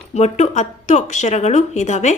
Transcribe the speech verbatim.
ಒಟ್ಟು ಹತ್ತು ಅಕ್ಷರಗಳು ಇದ್ದಾವೆ.